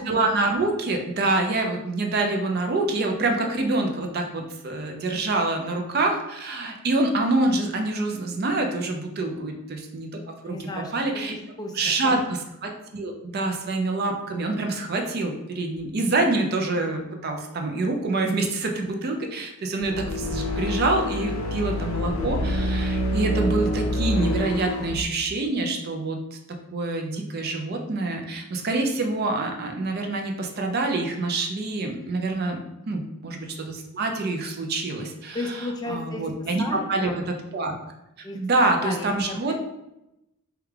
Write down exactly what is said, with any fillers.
Взяла на руки, да, я его мне дали его на руки, я его прям как ребенка вот так вот, э, держала на руках. И он, а, ну, он же они же зн знают уже бутылку, и то есть не только в руки Да, что попали. это очень вкусное, да. Жадно схватил, да, своими лапками, он прям схватил передними, и задними тоже пытался там, и руку мою вместе с этой бутылкой. То есть он её так вс прижал и пил это молоко. И это были такие невероятные ощущения, что вот такое дикое животное. Но, скорее всего, а, а, наверно, они пострадали, их нашли, наверно, ну, может быть, что-то с матерью их случилось. То есть, А, получается, эти вот, и они попали в пацаны, этот парк. их Да, то есть спасали, там да? живот